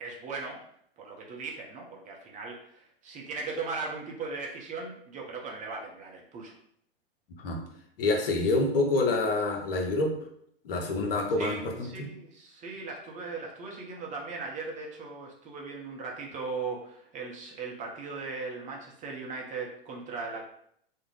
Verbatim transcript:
es bueno, por lo que tú dices, ¿no? Porque al final, si tiene que tomar algún tipo de decisión, yo creo que no le va a temblar el pulso. Ajá. ¿Y has seguido un poco la, la Europe, la segunda copa sí, importante? Sí, sí, la estuve, la estuve siguiendo también. Ayer, de hecho, estuve viendo un ratito el, el partido del Manchester United contra la